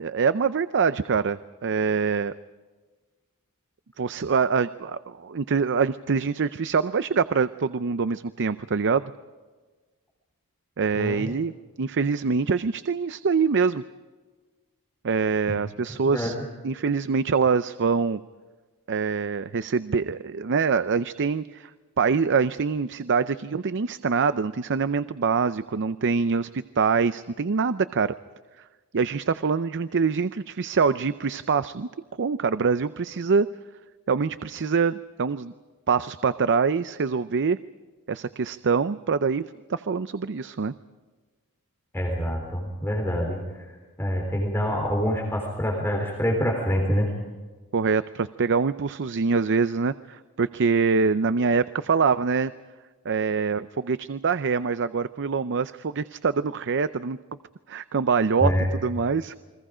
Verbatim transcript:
É é uma verdade, cara. Eh, você a a a inte a inteligência artificial não vai chegar pra todo mundo ao mesmo tempo, tá ligado? Eh, Uhum. ele infelizmente a gente tem isso daí mesmo. Eh, as pessoas, É. infelizmente, elas vão, eh, receber, né, a gente tem pai a gente tem cidades aqui que não tem nem estrada, não tem saneamento básico, não tem hospitais, não tem nada, cara. E a gente tá falando de uma inteligência artificial de ir para o espaço? Não tem como, cara. O Brasil precisa, realmente precisa dar uns passos para trás, resolver essa questão, para daí tá falando sobre isso, né? Exato, verdade. É, tem que dar alguns passos para trás para ir para frente, né? Correto, para pegar um impulsozinho às vezes, né? Porque na minha época falava, né? É, foguete não dá ré, mas agora com o Elon Musk, o foguete está dando ré, tá dando cambalhota e tudo É, mais.